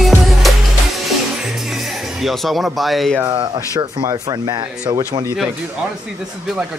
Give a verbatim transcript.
Yo, so I want to buy a, uh, a shirt for my friend Matt. Yeah, yeah. So which one do you Yo, think? Dude, honestly, this has been like a